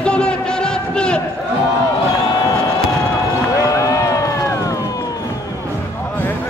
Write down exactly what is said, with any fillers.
Sono karastı.